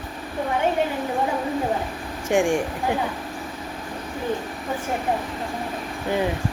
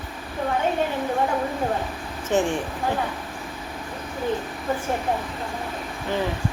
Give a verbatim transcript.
சரி. ம்